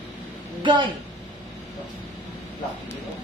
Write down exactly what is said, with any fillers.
ganhe. Lá,